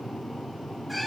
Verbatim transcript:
(no speech)